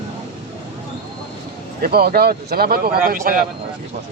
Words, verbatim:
Okay po, agad. Salamat po. Maraming salamat.